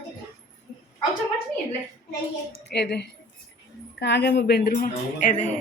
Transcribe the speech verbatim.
ए दे कहाँ गए मैं बेंद्रू हूँ ए दे